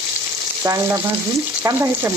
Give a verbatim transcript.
चांगला भाजून कांदा ह्याच्या